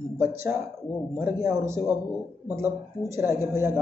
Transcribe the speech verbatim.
बच्चा वो मर गया और उसे अब वो मतलब पूछ रहा है कि भैया